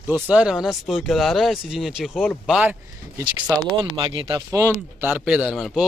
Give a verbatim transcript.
Do'stlar, mana stoykalari, sidinye chexol, bar, ichki salon, magnitofon, torpeda mana